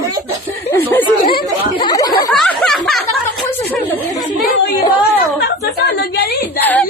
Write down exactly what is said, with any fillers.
Sasalo niya rin.